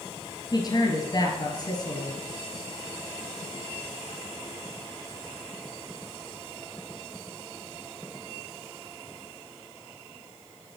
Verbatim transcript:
He turned his back on Cicely.